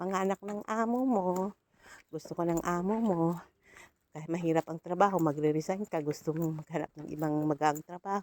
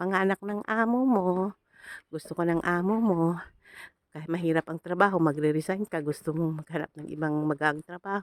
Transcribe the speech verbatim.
panganak ng amo mo. Gusto ko ng amo mo. Kahit mahirap ang trabaho, magre-resign ka, gusto mong maghanap ng ibang magaang trabaho.